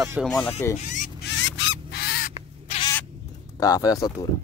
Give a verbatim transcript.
Filmando aqui. Tá, foi essa altura.